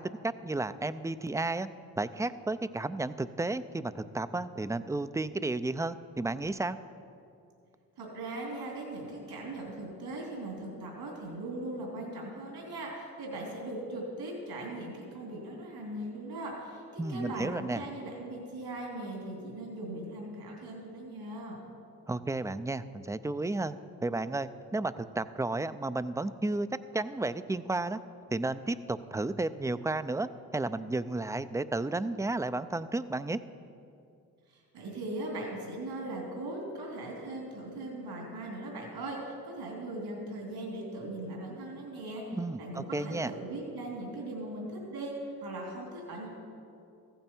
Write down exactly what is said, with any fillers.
tính cách như là em bê tê i á, lại khác với cái cảm nhận thực tế khi mà thực tập á, thì nên ưu tiên cái điều gì hơn? Thì bạn nghĩ sao? Thật ra nha, cái những cái cảm nhận thực tế khi mà thực tập á, thì luôn luôn là quan trọng hơn đó nha. Vì bạn sẽ được trực tiếp trải nghiệm cái công việc đó nó hàng ngày luôn đó. Thiết Ừm, kế mình bài hiểu rồi thẩm nè. tra như là em bê tê i nè thì chỉ nên dùng để tham khảo thêm thôi đó nha. Ok bạn nha, mình sẽ chú ý hơn. Vậy bạn ơi, nếu mà thực tập rồi á, mà mình vẫn chưa chắc chắn về cái chuyên khoa đó, thì nên tiếp tục thử thêm nhiều khoa nữa hay là mình dừng lại để tự đánh giá lại bản thân trước bạn nhé? Vậy thì á, bạn sẽ nên là cố có thể thêm thử thêm vài khoa nữa đó bạn ơi. Có thể vừa dành thời gian để tự nhìn lại bản thân đó nè. Ừm, Bạn cũng ok có thể nha. tự viết ra những cái điều mà mình thích đi, hoặc là không thích ở